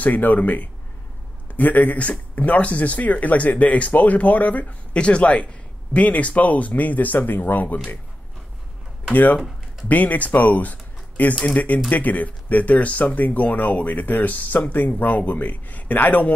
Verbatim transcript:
say no to me. Narcissist fear, like I said, the exposure part of it, it's just like being exposed means there's something wrong with me. You know, being exposed is ind- indicative that there's something going on with me, that there's something wrong with me. And I don't want